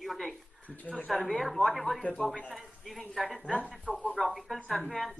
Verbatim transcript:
you take. So surveyor, whatever information is giving, that is just the topographical survey and